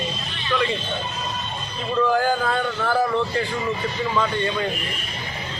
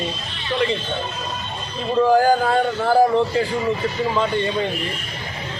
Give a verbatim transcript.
తొలగించారు. ఇప్పుడు అయా నారా నారా లోకేష్ నువ్వు చెప్పిన మాట ఏమైంది?